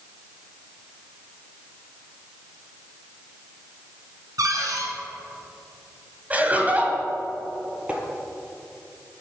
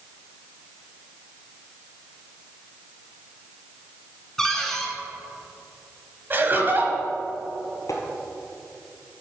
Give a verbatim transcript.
(no speech)